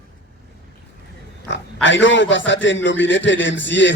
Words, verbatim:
I know over certain nominated M C A